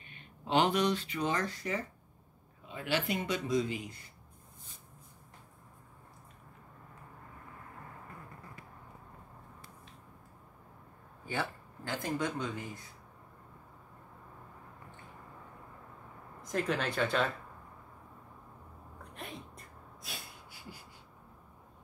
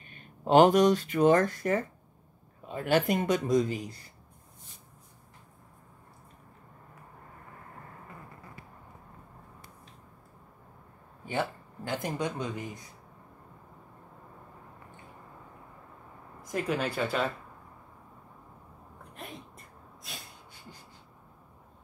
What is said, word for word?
All those drawers there are nothing but movies. Yep, nothing but movies. Say goodnight, Jar Jar.